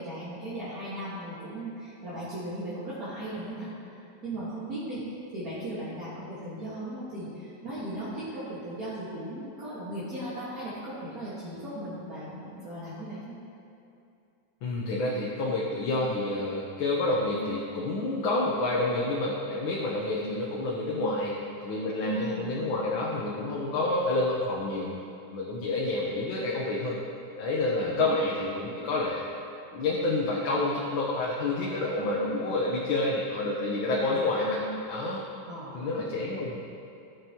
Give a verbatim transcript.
Chạy mà kéo dài hai năm rồi cũng là bạn chịu đựng như vậy cũng rất là hay rồi đó nè. Nhưng mà không biết đi, thì bạn kêu là bạn làm công việc tự do, đúng hông? Thì nói gì nói tiếp công việc tự do thì cũng có đồng nghiệp chứ hả ta? Hay là cái công việc đó là chỉ có mình bạn vừa làm cái này thôi? Ừm, thiệt ra thì công việc tự do thì, ờ, kêu có đồng nghiệp thì cũng có một vài đồng nghiệp, nhưng mà bạn biết mà, đồng nghiệp thì nó cũng là người nước ngoài, tại vì mình làm cho một công ty nước ngoài đó thì mình cũng hông có phải lên văn phòng nhiều, mình cũng chỉ ở nhà mình giải quyết lại công việc thôi. Đấy, nên là có bạn thì cũng chỉ có là nhắn tin vài câu chứ cũng đâu có phải là thân thiết tới độ mà rủ, gọi là, đi chơi này nọ được, tại vì người ta cũng ở nước ngoài mà. Đó, Ờ, nên rất là chán luôn.